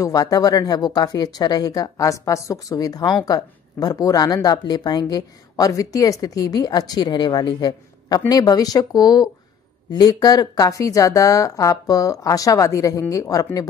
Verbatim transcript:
जो वातावरण है वो काफी अच्छा रहेगा। आसपास सुख सुविधाओं का भरपूर आनंद आप ले पाएंगे और वित्तीय स्थिति भी अच्छी रहने वाली है। अपने भविष्य को लेकर काफी ज्यादा आप आशावादी रहेंगे और अपने